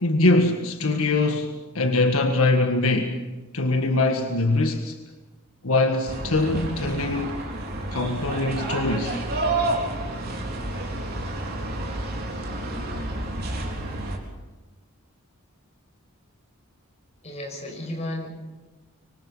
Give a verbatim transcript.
It gives studios a data driven way to minimize the risks while still telling compelling stories. Yes, even